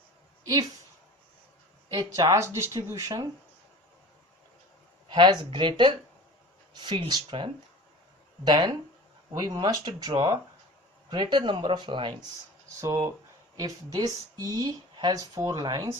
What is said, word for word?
if a charge distribution has greater field strength, then we must draw greater number of lines. So if this E has four lines,